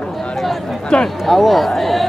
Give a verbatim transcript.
对，好哦。